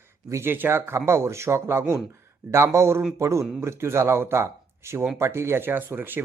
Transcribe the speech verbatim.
विजेच्या खांबावर शॉक लागून डांबावरून पडून मृत्यू झाला होता. शिवम पाटील याच्या सुरक्षे